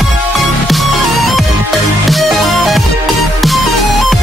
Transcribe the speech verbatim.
(no speech)